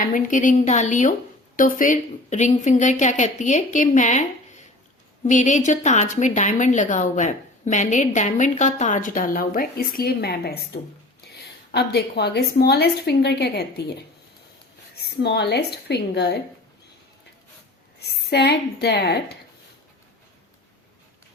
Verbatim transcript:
Diamond की ring डाली हो तो फिर रिंग फिंगर क्या कहती है कि मैं मेरे जो ताज में डायमंड लगा हुआ है, मैंने डायमंड का ताज डाला हुआ है, इसलिए मैं बेस्ट हूं। अब देखो आगे स्मॉलेस्ट फिंगर क्या कहती है, स्मॉलेस्ट फिंगर सेड दैट